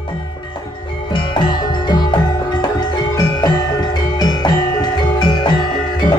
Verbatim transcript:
(no speech)